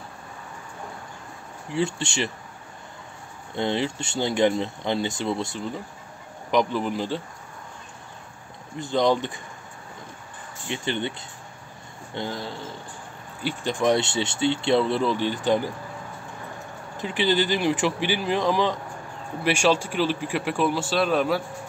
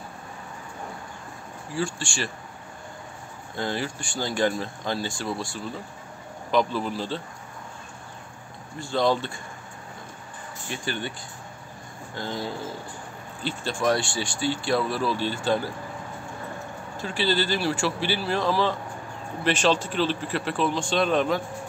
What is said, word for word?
Yurt dışı, e, yurt dışından gelme annesi babası bunun. Pablo bunun adı. Biz de aldık, getirdik. E, ilk defa eşleşti. İlk yavruları oldu, yedi tane. Türkiye'de dediğim gibi çok bilinmiyor ama beş altı kiloluk bir köpek olmasına rağmen